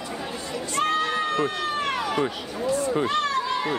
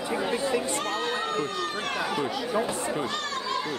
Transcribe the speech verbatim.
Push, push, push, push.